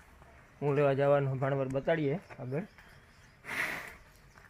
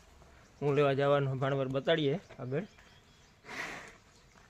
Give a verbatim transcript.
હું લેવા જવાનું ભાણવર બતાડીએ આગળ